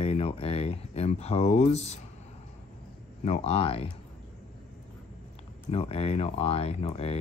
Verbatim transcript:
A, no A. Impose, no I. No A, no I, no A.